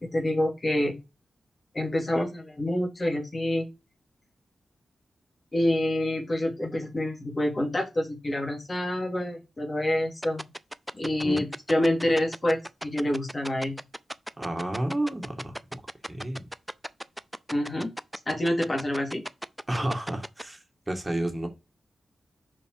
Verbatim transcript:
y te digo que empezamos a hablar mucho y así. Y pues yo empecé a tener ese tipo de contactos y que la abrazaba y todo eso. Y pues, yo me enteré después que yo le gustaba a él. Ah, ok. Uh-huh. ¿A ti no te pasó algo así? Gracias a Dios, no.